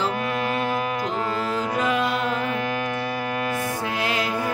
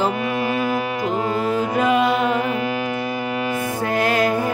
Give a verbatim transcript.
Um